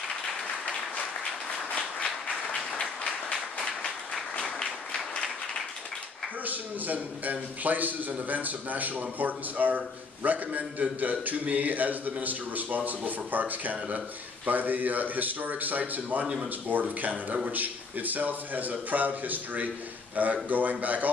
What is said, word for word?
Persons and, and places and events of national importance are recommended uh, to me as the Minister responsible for Parks Canada by the uh, Historic Sites and Monuments Board of Canada, which itself has a proud history uh, going back all